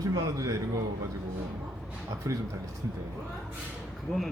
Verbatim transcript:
삼십만 원 주자 이런 거 가지고 악플이 좀 달릴 텐데. 그거는